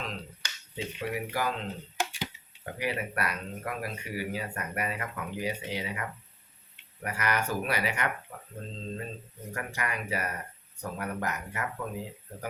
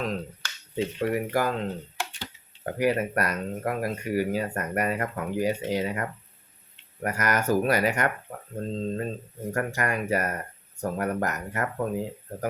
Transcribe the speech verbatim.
ติดปืนกล้องประเภทต่างๆกล้องกลางคืนเนี่ยสั่งได้นะครับของ ยู เอส เอ นะครับราคาสูงหน่อยนะครับมันมันมันค่อนข้างจะส่งมาลำบากนะครับพวกนี้เราต้อง